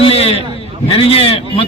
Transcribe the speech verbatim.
ನೆರಿಗೆ